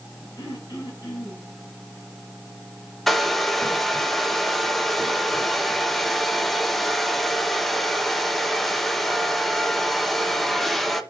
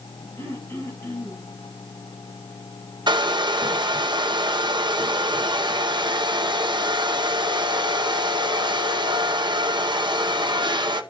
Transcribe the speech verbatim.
(no speech)